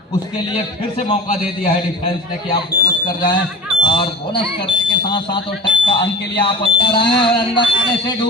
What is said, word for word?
उसके लिए फिर से मौका दे दिया है डिफेंस ने कि आप बोनस कर रहे हैं और बोनस करने के साथ साथ और टच का अंक के लिए आप अंदर आए और अंदर आने से